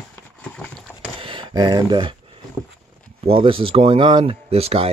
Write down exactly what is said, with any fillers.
And uh, while this is going on, this guy